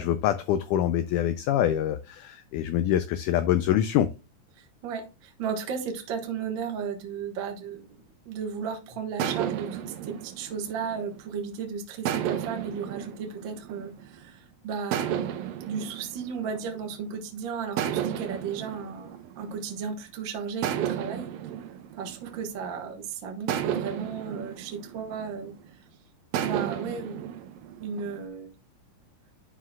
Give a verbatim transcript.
Je veux pas trop, trop l'embêter avec ça et heu et je me dis: «Est-ce que c'est la bonne solution?» Ouais, mais en tout cas, c'est tout à ton honneur, heu, de, bah, de de vouloir prendre la charge de toutes ces petites choses-là, heu, pour éviter de stresser ta femme et lui rajouter peut-être, heu, bah, du souci, on va dire, dans son quotidien, alors que tu dis qu'elle a déjà un un quotidien plutôt chargé avec le travail. Enfin, je trouve que ça ça montre vraiment, heu, chez toi, heu, bah, ouais, une, heu